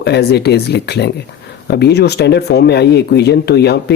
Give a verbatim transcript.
As it is लिख लेंगे। अब ये जो स्टैंडर्ड फॉर्म में आई है इक्वेशन, तो यहाँ पे